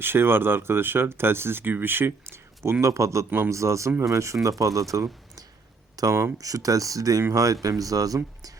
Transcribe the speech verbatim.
şey vardı arkadaşlar. Telsiz gibi bir şey. Bunu da patlatmamız lazım. Hemen şunu da patlatalım. Tamam. Şu telsizi de imha etmemiz lazım.